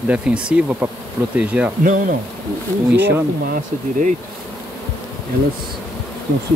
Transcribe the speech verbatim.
defensiva para proteger? Não, não. O, o enxame? A fumaça direito, elas